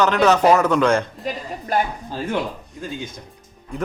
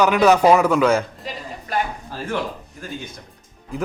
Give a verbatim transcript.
പറഞ്ഞിട്ട് ആ ഫോൺ എടുത്തോണ്ട് പോയാ ഇത് കൊള്ളാം, ഇതെനിക്ക് ഇഷ്ടപ്പെട്ടു.